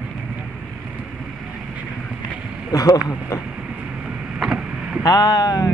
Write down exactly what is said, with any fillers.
Hai.